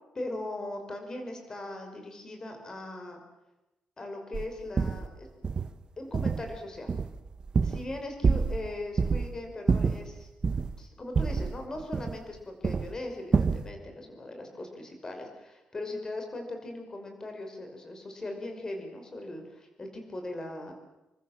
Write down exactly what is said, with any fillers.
pero también está dirigida a, a lo que es la, es un comentario social. Si bien Squid, eh, Squid Game, perdón, es, como tú dices, ¿no? No solamente es porque hay violencia, evidentemente, no es una de las cosas principales, pero si te das cuenta tiene un comentario social bien heavy, ¿no? Sobre el, el tipo de la